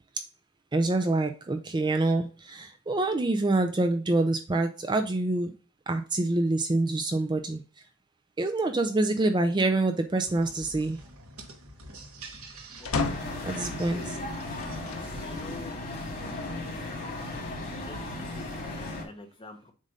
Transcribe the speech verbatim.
It's just like, okay, you know, well, how do you even actually do all this practice? How do you actively listen to somebody? It's not just basically by hearing what the person has to say at this point. You know, let me give you an example.